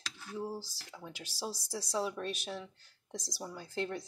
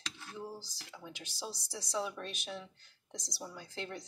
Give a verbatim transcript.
Yule's a winter solstice celebration. This is one of my favorite